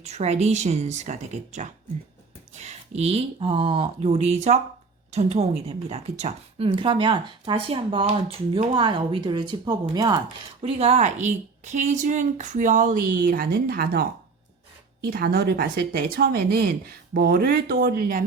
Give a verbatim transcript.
traditions가 되겠죠. 음. 이 어, 요리적 전통이 됩니다. 그쵸? 음, 그러면 다시 한번 중요한 어휘들을 짚어보면 우리가 이 Cajun Creole라는 단어 이 단어를 봤을 때 처음에는 뭐를 떠올리냐면